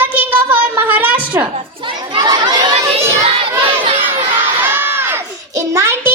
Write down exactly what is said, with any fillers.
King of our Maharashtra. In nineteen